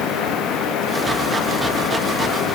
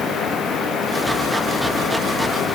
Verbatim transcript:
(no speech)